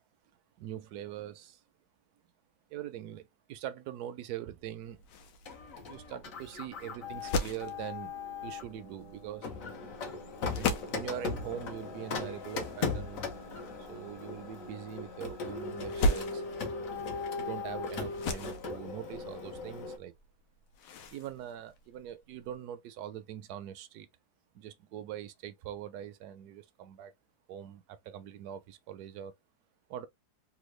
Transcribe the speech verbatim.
new flavors, everything. Like you started to notice everything, you started to see everything's clear than usually do, because when you are at home you will be in a regular pattern, so you will be busy with your own lifestyles, so you don't have enough time to notice all those things. Like even uh, even you, you don't notice all the things on your street, you just go by straightforward eyes and you just come back home after completing the office, college, or what,